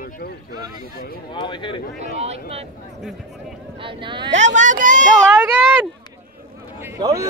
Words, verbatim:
Wally, hit it. Wally, come on. Oh, nice. Go, Logan! Go, Logan! Go to the